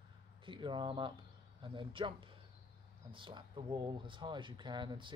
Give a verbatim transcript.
Keep your arm up and then jump and slap the wall as high as you can and see